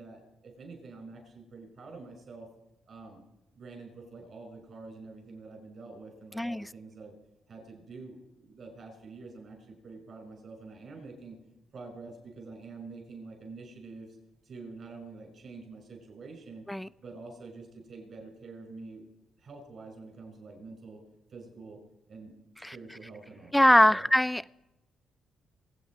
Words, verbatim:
That, if anything, I'm actually pretty proud of myself. Um, granted, with like all the cars and everything that I've been dealt with, and like all the Nice. things that I've had to do the past few years, I'm actually pretty proud of myself, and I am making progress because I am making like initiatives to not only like change my situation, Right. but also just to take better care of me health wise when it comes to like mental, physical, and spiritual health and all that. Yeah, So I